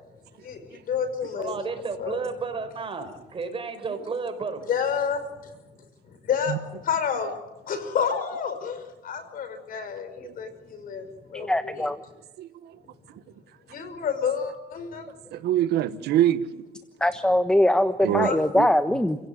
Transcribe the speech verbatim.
You you doing too much. Oh, that's your blood brother now. Cause it ain't your blood brother. Duh. Duh. Hold on. I swear to God, he's like you live. He had to go. You removed him. Who you got? Drake. I sure did. I was in my ear. God, leave.